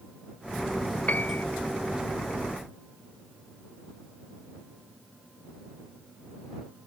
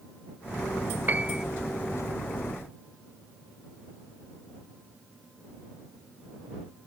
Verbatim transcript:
(no speech)